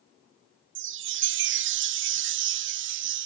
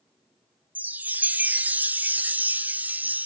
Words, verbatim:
(no speech)